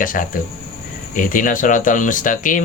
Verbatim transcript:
ke satu. Ihdinas shiratal mustaqim.